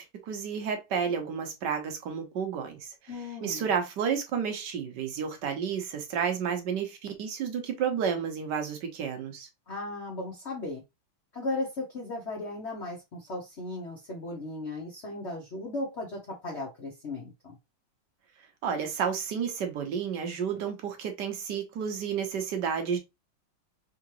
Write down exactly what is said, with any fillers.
e repele algumas pragas como pulgões. Hum, Misturar flores comestíveis e hortaliças traz mais benefícios do que problemas em vasos pequenos. ah, bom saber. Agora, se eu quiser variar ainda mais com salsinha ou cebolinha, isso ainda ajuda ou pode atrapalhar o crescimento? Olha, salsinha e cebolinha ajudam porque têm ciclos e necessidades